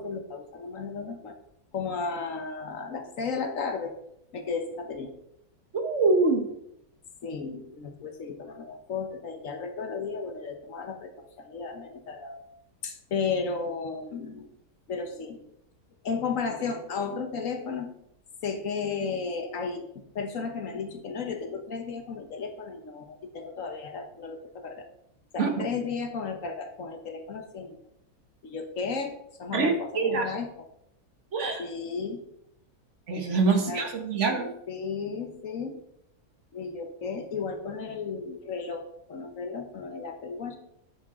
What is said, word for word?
Lo estaba usando más de lo normal. Como a las seis de la tarde me quedé sin batería. Uh, sí, no pude seguir tomando las fotos. Ya el resto de los días, bueno, ya tomaba la precaución de darme encargado. Pero, pero sí, en comparación a otros teléfonos, sé que hay personas que me han dicho que no, yo tengo tres días con mi teléfono y no, y tengo todavía la, no lo puedo cargar. O sea, ¿Mm? tres días con el, con el teléfono sin. ¿Y yo qué? Somos una cosa. Sí. Es demasiado milagro. Sí, sí. ¿Y yo qué? Igual con el reloj, con los relojes, con el Apple Watch.